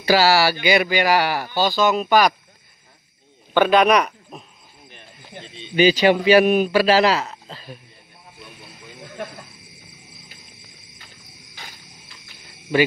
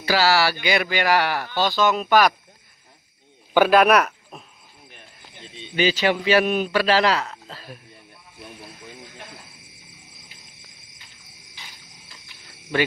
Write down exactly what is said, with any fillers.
Putra Gerbera nol empat perdana di champion perdana.